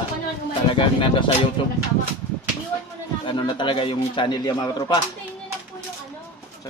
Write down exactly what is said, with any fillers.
talagang nanda sa YouTube. Ano na talaga yung channel niya mga tropa. So